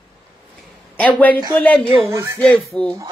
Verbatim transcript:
ẹ wo ẹni tó lẹ́mìí òun safe o.